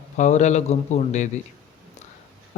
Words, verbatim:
పావురాల గుంపు ఉండేది.